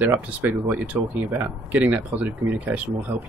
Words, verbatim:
they're up to speed with what you're talking about. Getting that positive communication will help